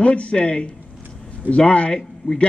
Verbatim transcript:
would say is, all right, we got